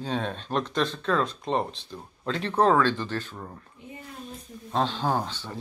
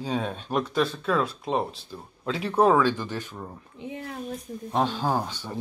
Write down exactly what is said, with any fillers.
Yeah, look, there's a girl's clothes too. Or did you go already to this room? Yeah, I was in this room. Uh-huh. So